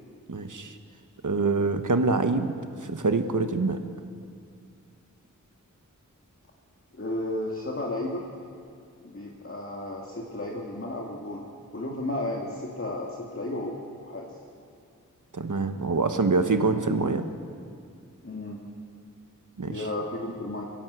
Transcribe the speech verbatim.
ماشي. أه كم لعيب في فريق كرة الماء؟ آه، سبع لعيبة. بيبقى ست لعيبة في الملعب وجول، كلهم في الملعب يعني، بس ستة ست لعيبة وحارس. تمام، هو اصلا بيبقى فيه جون في المية. مم. ماشي. بيبقى في جول في الملعب.